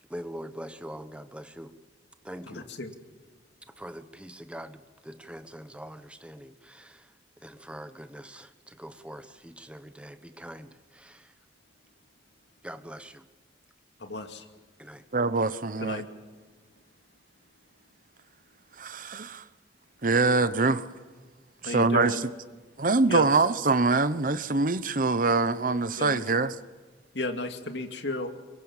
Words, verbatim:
May the Lord bless you all, and God bless you. Thank you for the peace of God that transcends all understanding, and for our goodness to go forth each and every day. Be kind. God bless you. God bless. Good night. God bless. Good night. Yeah, Drew. How so nice. To, I'm doing yeah. awesome, man. Nice to meet you uh, on the site here. Yeah, nice to meet you.